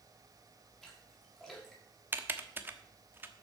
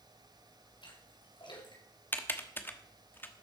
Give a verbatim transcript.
(no speech)